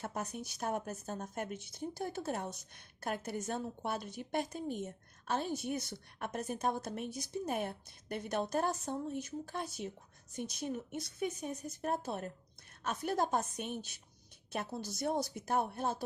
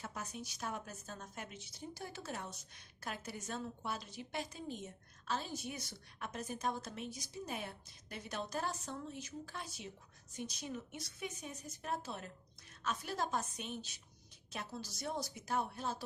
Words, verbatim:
que a paciente estava apresentando a febre de trinta e oito graus, caracterizando um quadro de hipertemia. Além disso, apresentava também dispneia, devido à alteração no ritmo cardíaco, sentindo insuficiência respiratória. A filha da paciente, que a conduziu ao hospital, relatou